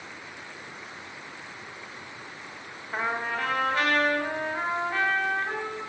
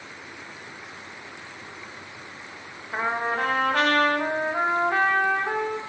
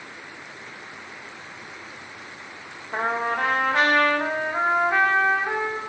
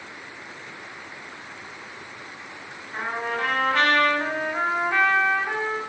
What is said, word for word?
(no speech)